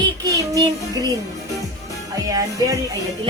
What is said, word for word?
Sticky mint green. Ayan, very, ayan.